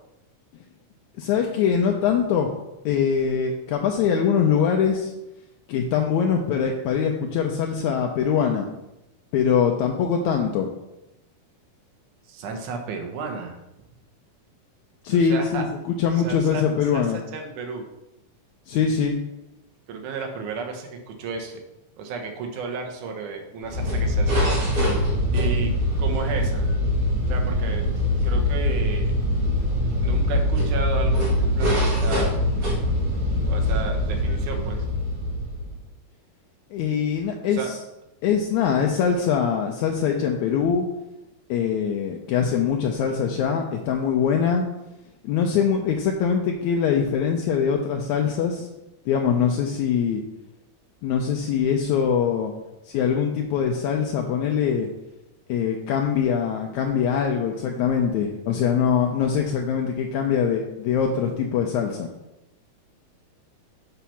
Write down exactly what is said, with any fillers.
¿Sabes que no tanto? Eh, capaz hay algunos lugares que están buenos para, para ir a escuchar salsa peruana, pero tampoco tanto. Salsa peruana. Sí, O sí, se sea, escucha mucho salsa salsa, peruana. salsa hecha en Perú. Sí, sí. Creo que es de las primeras veces que escucho ese. O sea, que escucho hablar sobre una salsa que se hace. ¿Y cómo es esa? O sea, porque creo que nunca he escuchado algo, por ejemplo, con esa, con esa definición, pues. Y na- O sea, es, es nada, es salsa, salsa hecha en Perú, eh, que hacen mucha salsa allá, está muy buena. No sé mu- exactamente qué es la diferencia de otras salsas, digamos, no sé si, no sé si eso, si algún tipo de salsa, ponele, eh, cambia, cambia algo exactamente. O sea, no, no sé exactamente qué cambia de, de otros tipos de salsa.